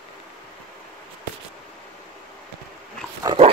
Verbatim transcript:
(no speech)